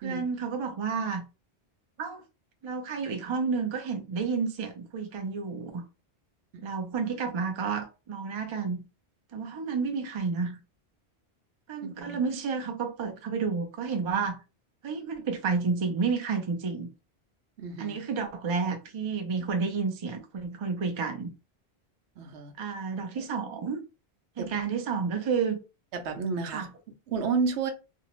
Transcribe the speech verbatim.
อืเพื่อนมเขาก็บอกว่าเอ้าเราใครอยู่อีกห้องนึงก็เห็นได้ยินเสียงคุยกันอยู่แล้วคนที่กลับมาก็มองหน้ากันแต่ว่าห้องนั้นไม่มีใครนะก็อืก็เลยไม่มเชื่อเขาก็เปิดเข้าไปดูก็เห็นว่าเฮ้ยมันปิดไฟจริงๆไม่มีใครจริงอืมๆอันนี้คือดอกแรกที่มีคนได้ยินเสียงคนคนคุยกันอ่าฮะอ่าดอกที่สองเหเดี๋ยวตุการณ์ที่สองก็คือเดี๋ยวแป๊บหนึ่งนะคะค่ะคุณอ้นช่วย